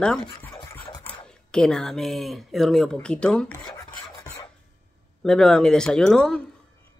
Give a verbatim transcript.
Que nada, me he dormido poquito. Me he preparado mi desayuno